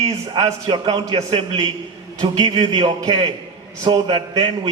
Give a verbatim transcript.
Please ask your county assembly to give you the okay so that then we